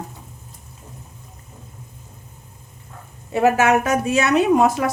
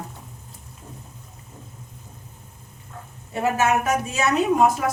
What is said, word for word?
এবার ডালটা দিয়ে আমি মশলা